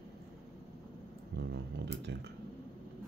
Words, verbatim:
I don't know, what do you think?